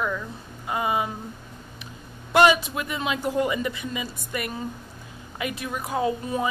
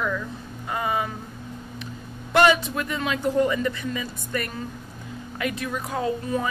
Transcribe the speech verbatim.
Um, but within like the whole independence thing, I do recall one